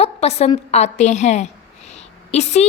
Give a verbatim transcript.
बहुत पसंद आते हैं। इसी